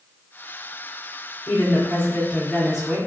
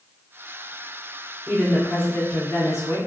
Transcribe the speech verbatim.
Even the president of Venice